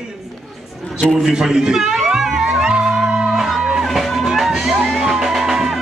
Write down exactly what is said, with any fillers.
So what do you find it?